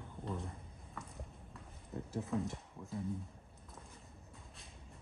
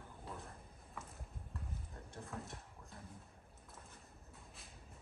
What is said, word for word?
or a bit different within